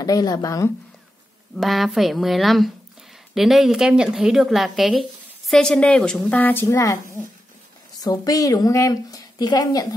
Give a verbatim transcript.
đây là bằng ba phẩy mười lăm. Đến đây thì các em nhận thấy được là cái C trên D của chúng ta chính là số pi đúng không em? Thì các em nhận thấy